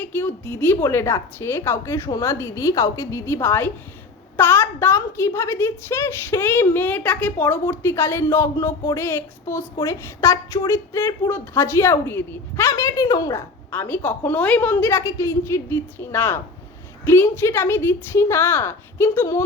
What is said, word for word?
কেউ দিদি বলে ডাকছে, কাউকে সোনা দিদি, কাউকে দিদি ভাই, তার দাম কিভাবে দিচ্ছে? সেই মেয়েটাকে পরবর্তীকালে নগ্ন করে এক্সপোজ করে তার চরিত্রের পুরো ধাজিয়া উড়িয়ে দিয়ে। হ্যাঁ, মেয়েটি নোংরা, আমি কখনোই মন্দিরাকে ক্লিন চিট দিচ্ছি না, ক্লিন চিট আমি দিচ্ছি না, কিন্তু